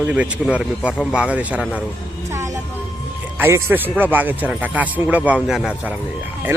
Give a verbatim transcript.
మెచ్చుకున్నారు, మీ పర్ఫార్మ్ బాగా చేశారన్నారు. ఐ ఎక్స్ప్రెషన్ కూడా బాగా ఇచ్చారంట, కాస్ట్యూమ్ కూడా బాగుంది అన్నారు చాలా మంది.